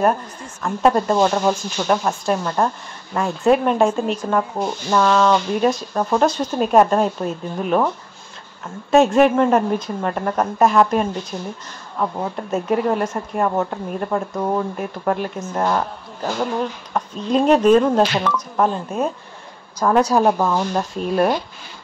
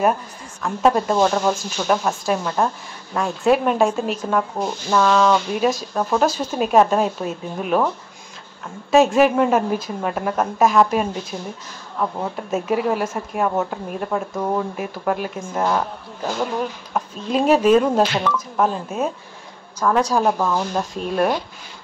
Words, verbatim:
అంత పెద్ద వాటర్ ఫాల్స్ని చూడడం ఫస్ట్ టైం అన్నమాట. నా ఎక్సైట్మెంట్ అయితే మీకు నాకు నా వీడియోస్ నా ఫొటోస్ చూస్తే మీకే అర్థమైపోయింది. ఇందులో అంత ఎక్సైట్మెంట్ అనిపించింది అన్నమాట. నాకు అంత హ్యాపీ అనిపించింది. ఆ వాటర్ దగ్గరికి వెళ్ళేసరికి ఆ వాటర్ మీద పడుతూ ఉంటే తుపర్ల కింద అసలు ఆ ఫీలింగే వేరుంది. అసలు నాకు చెప్పాలంటే చాలా చాలా బాగుంది ఆ ఫీల్.